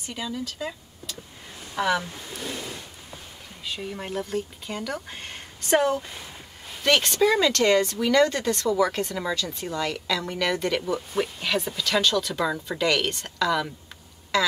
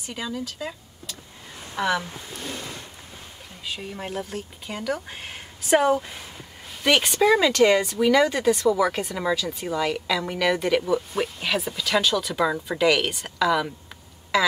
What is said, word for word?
See down into there? Um, can I show you my lovely candle? So the experiment is, we know that this will work as an emergency light, and we know that it will, it has the potential to burn for days. Um,